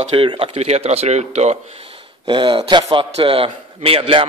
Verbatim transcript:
hur aktiviteterna ser ut och eh, träffat eh, medlemmar